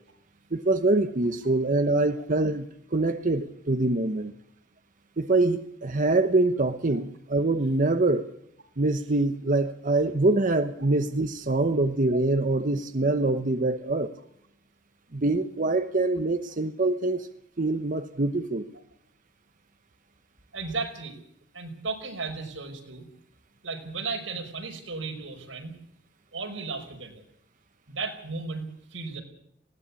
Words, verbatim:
It was very peaceful and I felt connected to the moment. If I had been talking, I would never miss the like I would have missed the sound of the rain or the smell of the wet earth. Being quiet can make simple things feel much beautiful. Exactly. And talking has its joys too. Like when I tell a funny story to a friend or we laugh together. That moment feels alive.